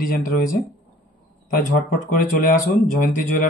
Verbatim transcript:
ডিজাইনটা রয়েছে, তাই ঝটপট করে চলে আসুন জয়ন্তী জুয়েলার্স।